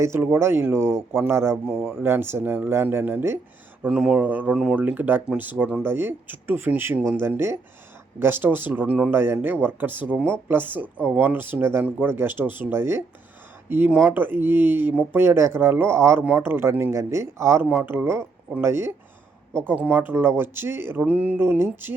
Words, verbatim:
రైతులు కూడా వీళ్ళు కొన్నారు ల్యాండ్స్ ల్యాండ్ అండి. రెండు మూడు రెండు మూడు లింక్ డాక్యుమెంట్స్ కూడా ఉన్నాయి. చుట్టూ ఫినిషింగ్ ఉందండి. గెస్ట్ హౌస్లు రెండు ఉన్నాయండి, వర్కర్స్ రూము ప్లస్ ఓనర్స్ ఉండేదానికి కూడా గెస్ట్ హౌస్ ఉన్నాయి. ఈ మోటార్ ఈ ముప్పై ఏడు ఎకరాల్లో ఆరు మోటార్లు రన్నింగ్ అండి. ఆరు మోటార్లు ఉన్నాయి. ఒక్కొక్క మోటార్లో వచ్చి రెండు నుంచి